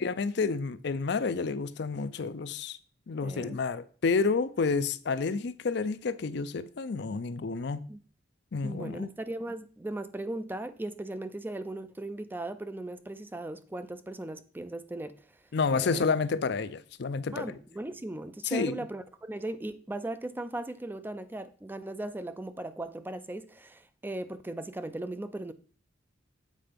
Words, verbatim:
Obviamente el, el mar, a ella le gustan mucho los, los del Eh, mar, pero pues alérgica, alérgica que yo sepa, no, ninguno, bueno, no ninguno. estaría más de más preguntar y especialmente si hay algún otro invitado, pero no me has precisado cuántas personas piensas tener. No, va a ser Eh, solamente para ella, solamente para ah, ella. buenísimo. Entonces, chévere la Sí, prueba con ella y, y vas a ver que es tan fácil que luego te van a quedar ganas de hacerla como para cuatro, para seis, eh, porque es básicamente lo mismo, pero no.